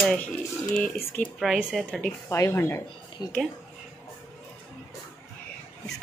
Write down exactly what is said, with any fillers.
ये इसकी प्राइस है थर्टी फाइव हंड्रेड। ठीक है,